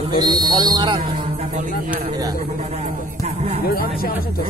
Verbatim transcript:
Dari Kol Ungaran, Mas. Kol Ungaran. Iya. Dulu ana sing ana sing